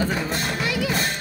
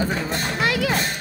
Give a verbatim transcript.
Hazır mı?